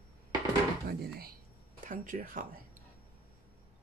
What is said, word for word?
看见没？汤汁好了。